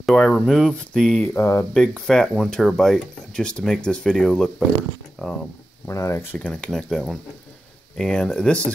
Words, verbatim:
So I removed the uh, big fat one terabyte just to make this video look better. Um, we're not actually going to connect that one. And this is